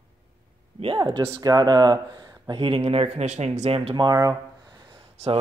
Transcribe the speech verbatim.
yeah, I just got uh, my heating and air conditioning exam tomorrow.